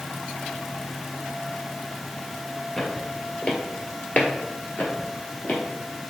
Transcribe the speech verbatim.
(no speech)